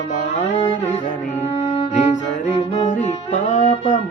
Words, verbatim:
మారి దని ని సరి మరి పాప